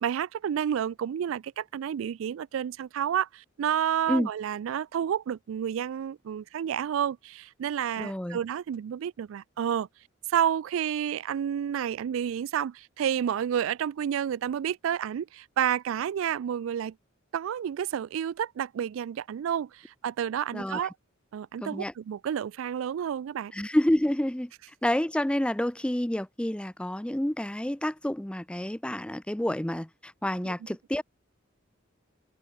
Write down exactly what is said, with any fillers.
bài hát rất là năng lượng, cũng như là cái cách anh ấy biểu diễn ở trên sân khấu á, nó, Ừm. gọi là, nó thu hút được người dân, ừm, khán giả hơn. Nên là Rồi. từ đó thì mình mới biết được là, ờ, sau khi anh này ảnh biểu diễn xong thì mọi người ở trong Quy Nhơn người ta mới biết tới ảnh, và cả nha, mọi người lại có những cái sự yêu thích đặc biệt dành cho ảnh luôn. Và từ đó ảnh Rồi, có ờ, ảnh thu công hút nhận. được một cái lượng fan lớn hơn á bạn. Đấy, cho nên là đôi khi nhiều khi là có những cái tác dụng mà cái bạn à, cái buổi mà hòa nhạc trực tiếp